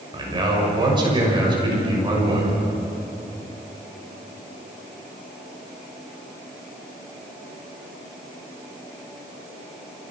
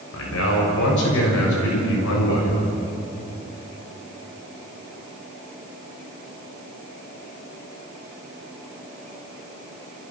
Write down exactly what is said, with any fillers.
I now once again ask you to be my wife.